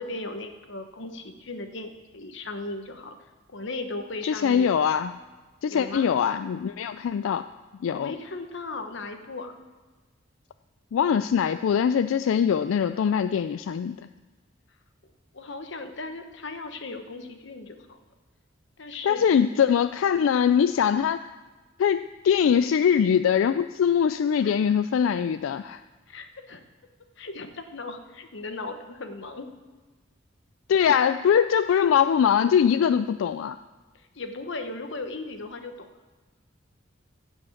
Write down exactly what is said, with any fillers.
这边有那个宫崎骏的电影可以上映就好了，国内都会之前有啊，之前有啊，你你没有看到？有。没看到哪一部啊？忘了是哪一部，但是之前有那种动漫电影上映的。我好想，但是他要是有宫崎骏就好了，但是但是怎么看呢？你想他，他电影是日语的，然后字幕是瑞典语和芬兰语的。大脑，你的脑子很忙。对呀、啊，不是，这不是忙不忙，就一个都不懂啊。也不会有，如果有英语的话就懂。